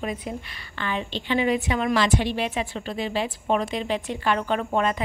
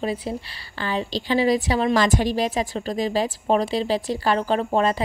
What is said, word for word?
করেছেন। আর এখানে রয়েছে আমার মাঝারি ব্যাচ আর ছোটদের ব্যাচ। বড়দের ব্যাচের কারো কারো পড়া থাকে